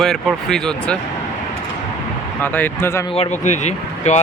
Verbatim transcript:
Airport free झोनचं. आता इथनंच आम्ही वाट बघतो त्याची. तेव्हा